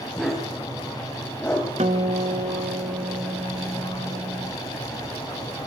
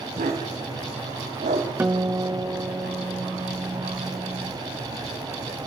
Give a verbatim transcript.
(no speech)